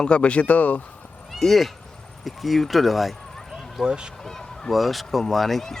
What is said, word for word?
সংখ্যা বেশি তো। ইয়ে কি উঠো রে ভাই, বয়স্ক বয়স্ক মানে কি?